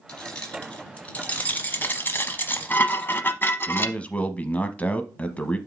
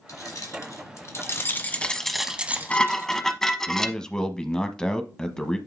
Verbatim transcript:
They might as well be knocked out at the re-